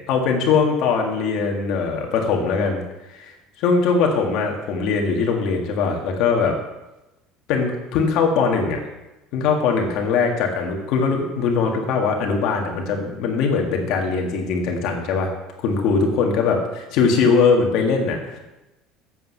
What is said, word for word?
เอาเป็นช่วงตอนเรียนเอ่อประถมแล้วกันช่วงช่วงประถมอ่ะผมเรียนอยู่ที่โรงเรียนใช่ป่ะแล้วก็แบบเป็นเพิ่งเข้าปหนึ่งอ่ะเพิ่งเข้าปหนึ่งครั้งแรกจากอนุคุณก็บุญนอนทุกภาพว่าอนุบาลอ่ะมันจะมันไม่เหมือนเป็นการเรียนจริงๆจังๆใช่ป่ะคุณครูทุกคนก็แบบชิวๆเออเหมือนไปเล่นน่ะ